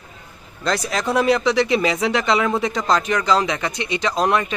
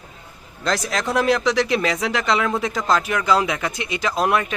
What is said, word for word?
Guys এখন আমি আপনাদেরকে ম্যাজেন্টা কালারের মধ্যে একটা পার্টি ওয়্যার গাউন দেখাচ্ছি। এটা অন্য একটা